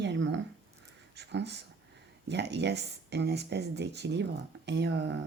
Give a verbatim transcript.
également, je pense, il y a, y a une espèce d'équilibre et... Euh,